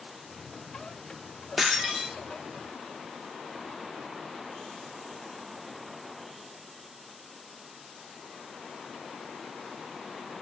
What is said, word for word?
(no speech)